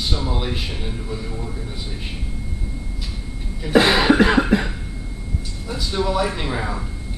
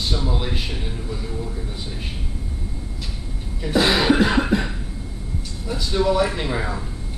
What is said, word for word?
assimilation into a new organization. Continue. Let's do a lightning round.